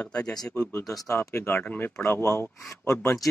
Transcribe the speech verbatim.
लगता है जैसे कोई गुलदस्ता आपके गार्डन में पड़ा हुआ हो और बंचेस